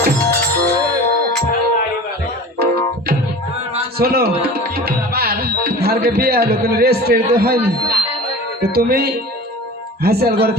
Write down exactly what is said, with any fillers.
শোনো হারকে বিয়ে হলো কোনো রেস্ট তো হয়নি, তো তুমি হাসিয়াল করে